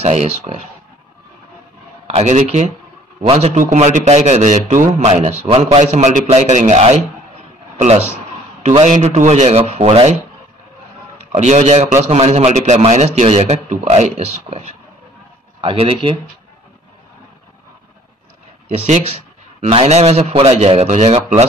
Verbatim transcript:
आई square. आगे देखिए one से टू को मल्टीप्लाई कर दीजिए, टू माइनस वन को आई से मल्टीप्लाई करेंगे आई प्लस टू आई इंटू टू हो जाएगा फोर आई और ये हो जाएगा प्लस का माइनस से मल्टीप्लाई माइनस, ये हो जाएगा टू आई स्क्वायर। आगे देखिए ये सिक्स नाइन आई में से फोर आई जाएगा तो हो जाएगा प्लस